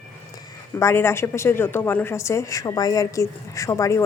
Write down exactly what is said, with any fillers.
বাড়ির আশেপাশে যত মানুষ আছে সবাই আর কি সবারই